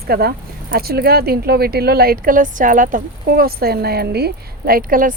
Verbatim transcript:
కదా. యాక్చువల్గా దీంట్లో వీటిల్లో లైట్ కలర్స్ చాలా తక్కువగా వస్తాయి ఉన్నాయండి. Light colours